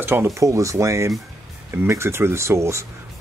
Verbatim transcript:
I was trying to pull this lamb and mix it through the sauce.